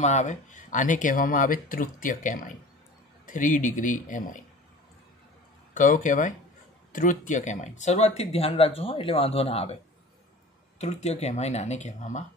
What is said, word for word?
આવે આને કહેવામાં આવે તૃતીયક એમાઇન, થ્રી ડિગ્રી એમાઇન. કયો કહેવાય? તૃતીયક એમાઇન. શરૂઆતથી ધ્યાન રાખજો હો, એટલે વાંધો ના આવે. તૃતીયક એમાઇન આને કહેવામાં